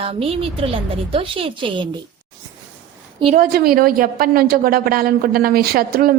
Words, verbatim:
మీ మిత్రులందరితో share చేయండి. ఈరోజు మీరు ఎప్పటి నుంచో గొడవ పడాలనుకుంటున్న మీ శత్రువులు